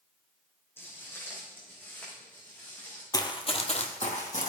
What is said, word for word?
(no speech)